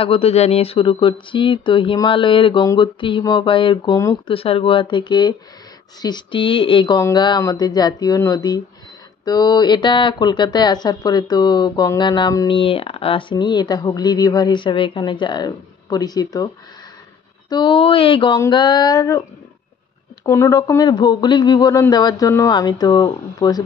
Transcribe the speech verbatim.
স্বাগত জানিয়ে শুরু করছি। তো হিমালয়ের গঙ্গোত্রী হিমবাহের গোমুখ তুষার গুহা থেকে সৃষ্টি এই গঙ্গা, আমাদের জাতীয় নদী। তো এটা কলকাতায় আসার পরে তো গঙ্গা নাম নিয়ে আসেনি, এটা হুগলি রিভার হিসাবে এখানে পরিচিত। তো এই গঙ্গার কোনো রকমের ভৌগোলিক বিবরণ দেওয়ার জন্য আমি তো